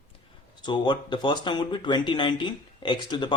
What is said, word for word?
So what the first term would be twenty nineteen x to the power